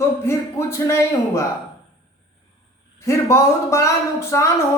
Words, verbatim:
तो फिर कुछ नहीं हुआ, फिर बहुत बड़ा नुकसान हो